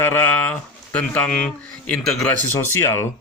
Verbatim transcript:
Cara tentang integrasi sosial